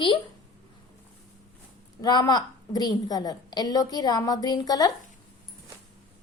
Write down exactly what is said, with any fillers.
కి Rama green colour, yellow కి Rama green colour,